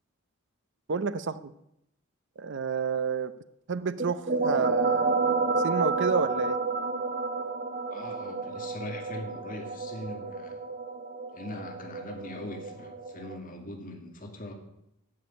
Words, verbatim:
بقول لك يا صاحبي، أه بتحب تروح أه سينما وكده ولا ايه؟ اه لسه رايح فيلم قريب في السينما هنا، كان عجبني قوي. في فيلم موجود من فترة